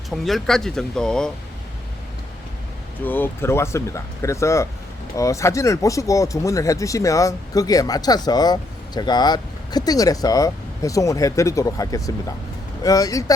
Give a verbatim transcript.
총 열 가지 정도 쭉 들어왔습니다. 그래서 어, 사진을 보시고 주문을 해주시면 거기에 맞춰서 제가 커팅을 해서 배송을 해 드리도록 하겠습니다. 어, 일단